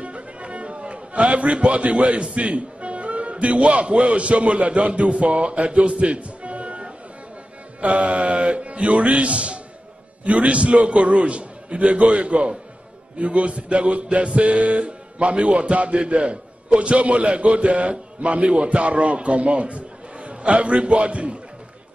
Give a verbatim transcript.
Everybody where you see the work where Oshomola don't do for Edo State. Uh, you reach, you reach Local Rouge. You they go, you go. You go. They go. They say, "Mami water they there." Oshomola go there. Mami water run come out. Everybody.